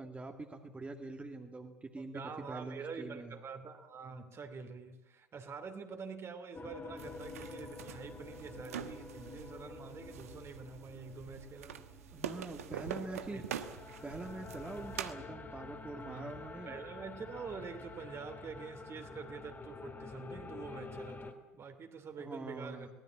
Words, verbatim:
पंजाब भी काफी बढ़िया खेल रही है, मतलब उनकी टीम भी काफी पंजाब, हाँ बैलेंस मेरा भी टीम मन है। कर रहा था, हाँ अच्छा खेल रही है। एसआरएच ने पता नहीं क्या हुआ इस बार, इतना गंदा खेल रही है, इतनी हाइप बनी थी एसआरएच की, तीन तीन सौ रन मारने के, दो सौ नहीं बना पाए एक दो मैच खेला। हाँ पहला मैच ही, पहला मैच चला उनका एकदम ताबड़तोड़ मारा उन्होंने। पहला मैच चला, और एक जो पंजाब के अगेंस्ट चेस कर दिया था टू फोर्टी समथिंग, तो वो मैच चला था, बाकी तो सब एकदम बेकार हाँ कर